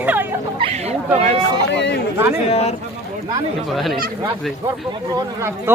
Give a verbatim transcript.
Sorry.